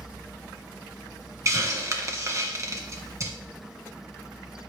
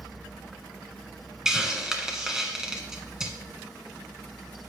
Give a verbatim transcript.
(no speech)